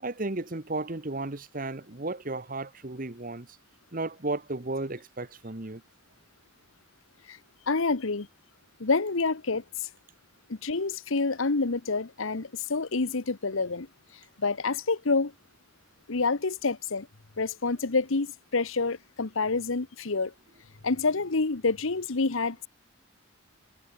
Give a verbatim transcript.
I think it's important to understand what your heart truly wants, not what the world expects from you. I agree. When we are kids, dreams feel unlimited and so easy to believe in. But as we grow, reality steps in responsibilities, pressure, comparison, fear. And suddenly, the dreams we had